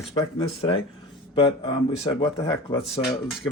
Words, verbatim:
expecting this today, but um, we said, what the heck, let's, uh, let's give